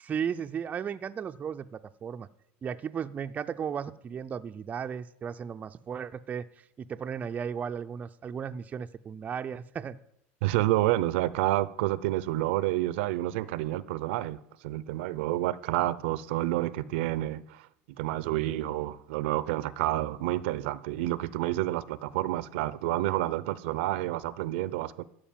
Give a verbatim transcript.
Sí, sí, sí. A mí me encantan los juegos de plataforma. Y aquí pues me encanta cómo vas adquiriendo habilidades, te vas haciendo más fuerte y te ponen allá igual algunas, algunas misiones secundarias. Eso es lo bueno, o sea, cada cosa tiene su lore y, o sea, y uno se encariña del personaje. Pues en el tema de God of War, Kratos, todo el lore que tiene, el tema de su hijo, lo nuevo que han sacado, muy interesante. Y lo que tú me dices de las plataformas, claro, tú vas mejorando el personaje, vas aprendiendo, vas con-